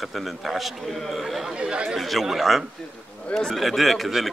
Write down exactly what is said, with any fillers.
حقيقة انتعشت بالجو العام، الأداء كذلك